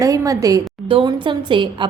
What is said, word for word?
कढईमध्ये दोन चमचे